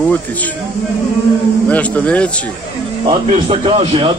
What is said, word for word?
Utić, nešto veći. Admir šta kaže?